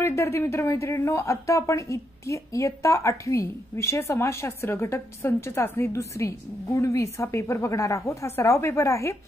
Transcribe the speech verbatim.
विद्यार्थी मित्र मैत्रिणींनो, आता आपण इयत्ता आठवी विषय समाजशास्त्र घटक संच चाचणी दुसरी गुण वीस हा पेपर बघणार आहोत। हा सराव पेपर आहे।